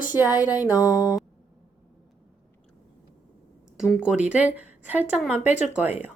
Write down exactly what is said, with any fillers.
브러쉬 아이라이너 눈꼬리를 살짝만 빼줄 거예요.